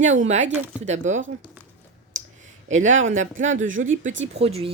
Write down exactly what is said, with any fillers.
Miaou Mag, tout d'abord. Et là, on a plein de jolis petits produits.